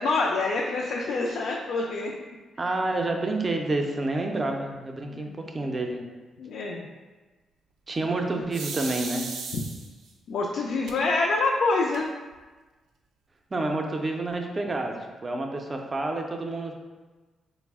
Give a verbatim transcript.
Olha, e aí a criança começar a correr. Ah, eu já brinquei desse, eu nem lembrava. Eu brinquei um pouquinho dele. É. Tinha morto-vivo também, né? Morto-vivo é a mesma coisa. Não, mas morto-vivo não é de pegar. Tipo, é uma pessoa fala e todo mundo